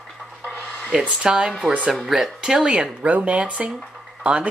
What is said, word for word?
It's time for some reptilian romancing on the